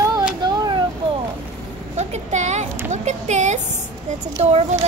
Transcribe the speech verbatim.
So adorable. Look at that. Look at this. That's adorable.